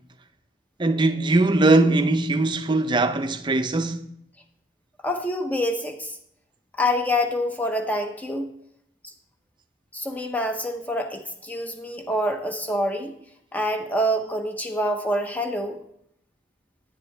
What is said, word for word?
And did you learn any useful Japanese phrases? A few basics. Arigato for a thank you, sumimasen for a excuse me or a sorry, and a konnichiwa for hello.